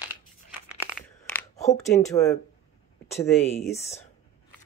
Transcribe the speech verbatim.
hooked into a to these